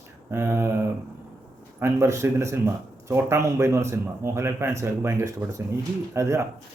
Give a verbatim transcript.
Anwar റഷീദിൻ്റെ cinema ചോട്ടാ മുംബൈ എന്ന് പറഞ്ഞ cinema Mohanlal ഫാൻസുകാർക്ക് ഭയങ്കര ഇഷ്ടപ്പെട്ട സിനിമ. എനിക്ക് അത്